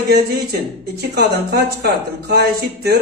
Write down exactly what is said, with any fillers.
geleceği için iki K'dan K çıkartın. K eşittir